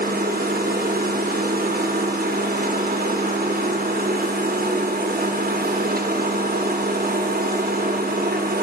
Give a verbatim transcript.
(no speech)